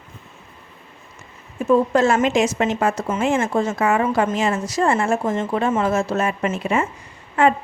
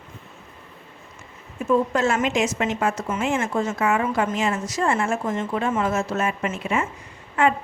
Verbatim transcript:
இப்போ உப்பு எல்லாமே டேஸ்ட் பண்ணி பார்த்துக்கோங்க. எனக்கு கொஞ்சம் காரம் கம்மியாக இருந்துச்சு, அதனால் கொஞ்சம் கூட மிளகாத்தூள் ஆட் பண்ணிக்கிறேன். ஆட்